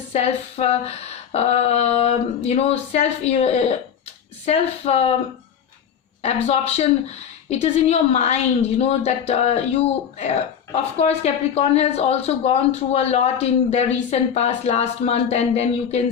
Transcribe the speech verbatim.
self uh, uh, you know self uh, self uh, absorption. It is in your mind, you know, that uh, you, uh, of course, Capricorn has also gone through a lot in the recent past, last month, and then you can